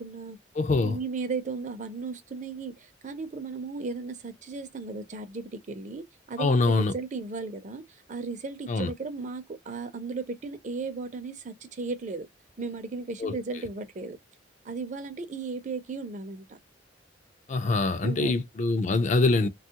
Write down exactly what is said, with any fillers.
ఉన్న ఓహో! మీమ్ ఏదైతే ఉందో అవన్నొస్తున్నాయి. కానీ ఇప్పుడు మనము ఏదన్నా సెర్చ్ చేస్తాం గదా! చాట్‌జీపీటీకెళ్ళి అది మనకి అవునవును. రిజల్ట్ ఇవ్వాలి గదా! ఆ రిజల్ట్ ఇచ్చే అవును. దగ్గర మాకు ఆహ్, అందులో పెట్టిన ఏఐ బాట్ అనేది సెర్చ్ చేయట్లేదు. మేము అడిగిన క్వెషన్ ఓకే. రిజల్ట్ ఇవ్వట్లేదు. అది ఇవ్వాలంటే ఈ ఏపీఐ కీ ఉండాలంట. ఆహా! అంటే అలా. ఇప్పుడు అది అదేలెండి.